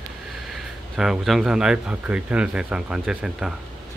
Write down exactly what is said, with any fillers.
자, 우장산 아이파크 이편을 생산 관제센터